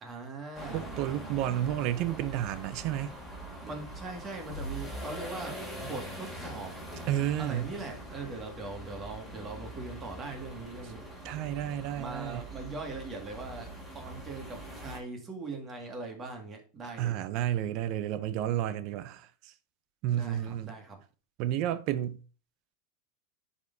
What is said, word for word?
อ่พวากตัวลูกบอลพวกอะไรที่มันเป็นด่านอะใช่ไหมมันใช่ใช่มันจะมีเขาเรียกว่าบททดสอบเอออะไรนี่แหละเออเดี๋ยวเราเดี๋ยวเดี๋ยวเราเดี๋ยวเรามาคุยกันต่อได้เรื่องนี้เรื่องนี้ได้ได้ได้มามาย่อยละเอียดเลยว่าตอนเจอกับใครสู้ยังไงอะไรบ้างเงี้ยได้เลอ่ายได้เลยได้เลยเดี๋ยวเรามาย้อนรอยกันดีกว่าอืได้ครับมได้ครับวันนี้ก็เป็น